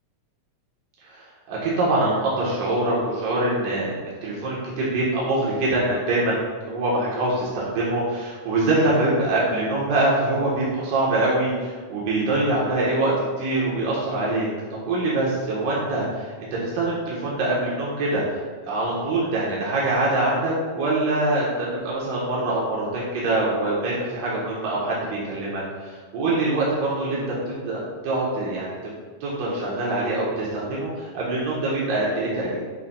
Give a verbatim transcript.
أكيد طبعًا أنا مقدّر شعورك، وشعور إن التليفون الكتير بيبقى مُغري كده إنّك دايمًا هو معاك عاوز تستخدمه، وبالذات لمّا بيبقى قبل النوم بقى، فهو بيبقى صعب أوي، وبيضيّع بقى إيه، وقت كتير وبيأثّر عليك. طَب قُل لي بس، هو أنت أنت بتستخدم التليفون ده قبل النوم كده على طول، ده يعني ده حاجة عادة عندك، والّا أنت بيبقى مثلًا مرّة أو مرّتين كده وبما إن في حاجة مهمة أو حد بيكلّمك؟ وقُل لي الوقت برضه اللي أنت بتبدأ تقعد يعني تف تفضل شغّال عليه أو بتستخدمه قبل النوم ده بيبقى قد إيه تقريبًا؟